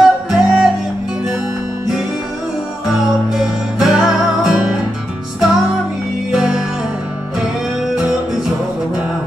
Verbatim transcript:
(no speech)